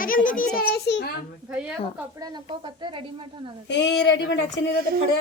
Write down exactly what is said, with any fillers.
भैया को कपड़ा नको कते रेडीमेड होना है। ए रेडीमेड अच्छे नहीं रहते।